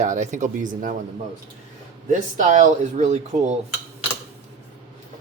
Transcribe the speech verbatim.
I think I'll be using that one the most. This style is really cool